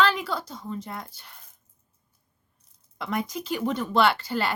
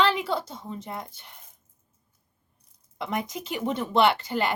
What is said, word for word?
Finally got to Hornchurch, but my ticket wouldn't work to let us